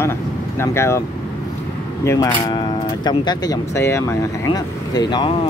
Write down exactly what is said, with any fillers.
đó nè, năm k ôm. Nhưng mà trong các cái dòng xe mà hãng á, thì nó